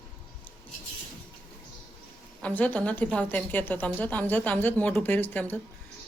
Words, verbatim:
આમ જો તો નથી ભાવતા એમ કહેતો, આમ જો આમ જો આમ જો મોઢું ભર્યું છે, આમ જો